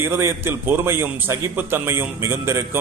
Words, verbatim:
இருதயத்தில் பொறுமையும் சகிப்புத்தன்மையும் மிகுந்திருக்கும்.